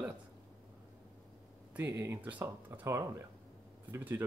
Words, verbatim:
Det är intressant att höra om det. För det betyder